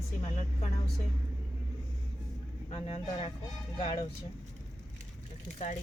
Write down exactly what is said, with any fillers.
સીમાં લટકણ આવશે અને અંદર આખો ગાળો છે આખી સાડી